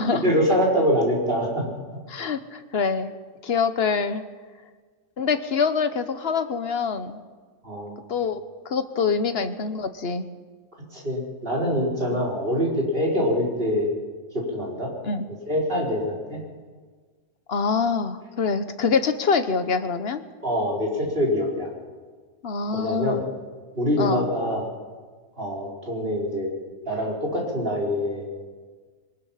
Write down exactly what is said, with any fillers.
그대로 살았다고는 안 했다. 그래. 기억을, 근데 기억을 계속 하다 보면 어, 또 그것도 의미가 있는 거지. 그치. 나는 있잖아. 어릴 때 되게 어릴 때 기억도 난다. 응. 한 세 살, 네 살 때? 아, 그래. 그게 최초의 기억이야, 그러면? 어, 내 최초의 기억이야. 뭐냐면, 아, 우리 어, 누나가, 어, 동네 이제 나랑 똑같은 나이에